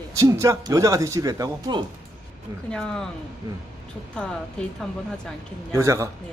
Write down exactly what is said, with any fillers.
진짜? 응. 여자가 대시를 했다고? 그럼. 응. 그냥 응. 좋다 데이트 한번 하지 않겠냐. 여자가? 네.